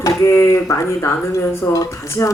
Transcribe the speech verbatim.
되게 많이 나누면서 다시 한